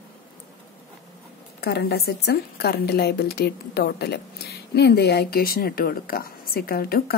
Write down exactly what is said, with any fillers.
Current അസറ്റ്സും current liability ടോട്ടലും. ഇനി എന്ത് ചെയ്യുക, ഇക്വേഷൻ ഇട്ട് കൊടുക്കുക. Is equal to